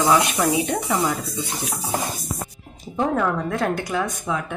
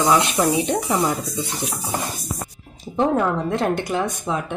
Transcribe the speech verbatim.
Wash பண்ணிட்டு நம்ம அடுத்த ப்ரொசீஜர் போகலாம். இப்போ நான் வந்து ரெண்டு கிளாஸ் வாட்டர்